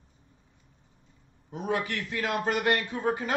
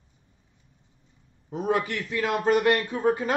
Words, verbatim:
Rookie phenom for the Vancouver Canucks,